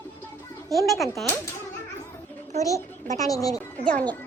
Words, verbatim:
ಏನು ಬೇಕಂತೆ? ಪೂರಿ ಬಟಾಣಿ ಗ್ರೇವಿ ಇದು ಅವನಿಗೆ.